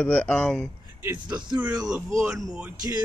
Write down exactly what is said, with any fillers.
The um. It's the thrill of one more kill.